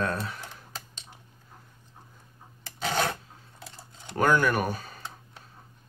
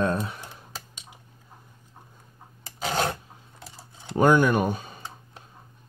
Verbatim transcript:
Uh, learning a